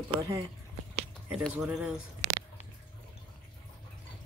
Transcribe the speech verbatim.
But hey, it is what it is.